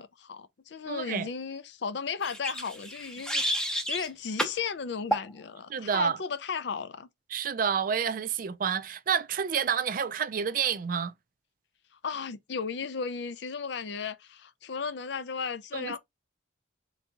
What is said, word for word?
好，就是我已经好到没法再好了，就已经是有点极限的那种感觉了。是的，做的太好了。是的，我也很喜欢。那春节档你还有看别的电影吗？啊，有一说一，其实我感觉除了哪吒之外，质量